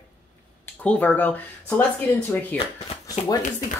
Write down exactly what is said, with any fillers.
Cool, Virgo. So let's get into it here. So what is the